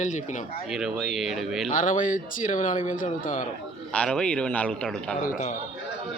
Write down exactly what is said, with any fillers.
వేలు చెప్పినాం. ఇరవై ఏడు వేలు. అరవై ఇచ్చి ఇరవై నాలుగు వేలతో అడుగుతున్నారు. అరవై ఇరవై నాలుగుతో అడుగుతారు అడుగుతారు